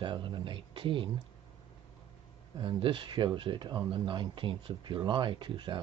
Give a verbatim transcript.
thousand eighteen, and this shows it on the nineteenth of July two thousand